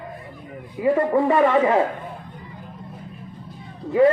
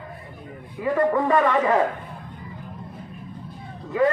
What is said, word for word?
ये तो गुंडा राज है। ये